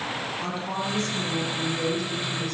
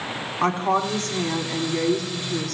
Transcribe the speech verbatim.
Our caught in the snare and raised into a